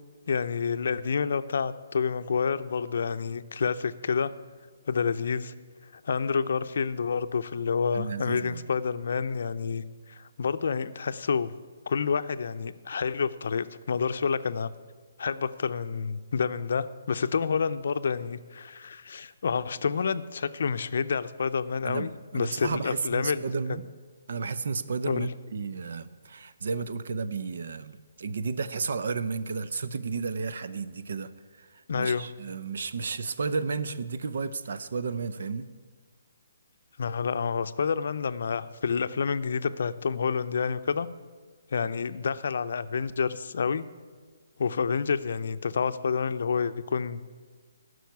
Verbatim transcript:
يعني القديم اللي هو بتاع توبي ماجواير برضه يعني كلاسيك كده، وده لذيذ. اندرو جارفيلد برضه في اللي هو كان لذيذ اميزنج برضه. سبايدر مان يعني، برضه يعني تحسه كل واحد يعني حلو بطريقته. ما اقدرش اقول لك انا بحب اكتر من ده من ده، بس توم هولاند برضه يعني، هو مش توم هولاند شكله مش مهدي على سبايدر مان انا قوي، انا بس بصراحه بحس ان الافلام اللي سبايدر مان كان. انا بحس ان سبايدر قول. مان بي زي ما تقول كده بي الجديد ده هتحسه على ايرون مان كده، السوت الجديده اللي هي الحديد دي كده. ايوه. مش مش مش سبايدر مان، مش مديك الفايبس بتاعت سبايدر مان، فاهمني؟ لا لا، هو سبايدر مان لما في الافلام الجديده بتاعت توم هولاند يعني وكده، يعني دخل على افنجرز قوي. وفي افنجرز يعني انت بتعود سبايدر مان اللي هو بيكون